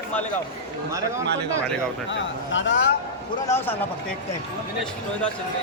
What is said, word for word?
मालेगाव मालेगाव मालेगाव दादा पुरा नाव सांगा फक्त एक टाइम दिनेश रोहिदास शिंदे